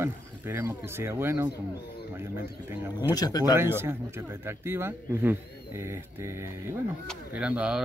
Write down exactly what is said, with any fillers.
Bueno, esperemos que sea bueno, con, mayormente que tenga mucha, mucha concurrencia, mucha expectativa. Uh-huh. este, y bueno, esperando ahora.